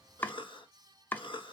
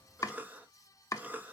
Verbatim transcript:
(no speech)